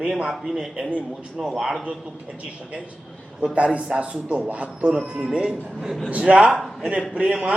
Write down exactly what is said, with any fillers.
પ્રેમ આપીને એની મૂછનો વાળ જો તું ખેંચી શકે તો તારી સાસુ તો વાગતો નથી ને. જા એને પ્રેમ